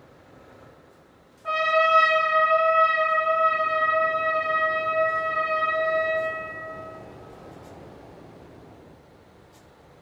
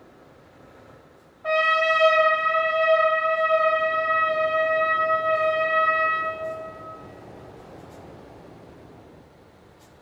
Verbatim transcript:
(no speech)